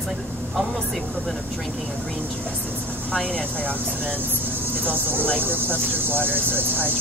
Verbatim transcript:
It's like almost the equivalent of drinking a green juice. It's high in antioxidants. It's also microclustered water, so it's high